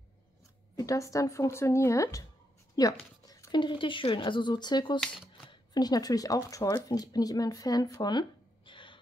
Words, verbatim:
wie das dann funktioniert. Ja, finde ich richtig schön. Also so Zirkus finde ich natürlich auch toll. Finde ich, bin ich immer ein Fan von.